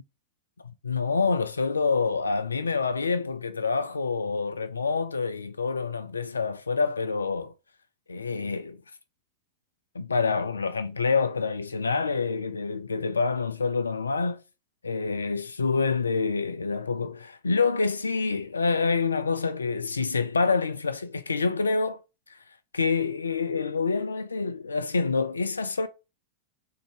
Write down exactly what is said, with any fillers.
No, los sueldos a mí me va bien porque trabajo remoto y cobro en una empresa afuera, pero eh, para los empleos tradicionales que te, que te pagan un sueldo normal, eh, suben de, de a poco. Lo que sí eh, hay una cosa que si se para la inflación, es que yo creo que eh, el gobierno este haciendo esa